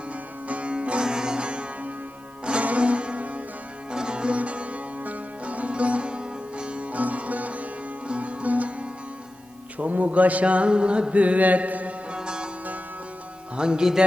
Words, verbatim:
Çomu kaşanla büvet hangi